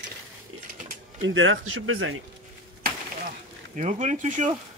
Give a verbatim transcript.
این درختشو بزنیم. نگاه کنیم توشو.